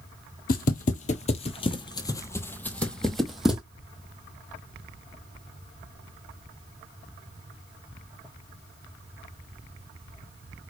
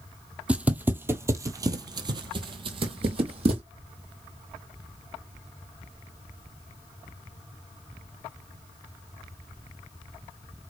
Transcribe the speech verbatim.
(no speech)